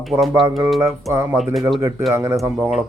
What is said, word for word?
പുറം ഭാഗങ്ങളിലെ മതിലുകൾ കെട്ടുക, അങ്ങനെ സംഭവങ്ങളൊക്കെ